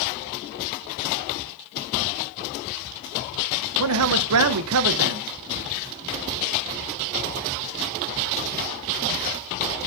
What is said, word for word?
Wonder how much ground we covered then.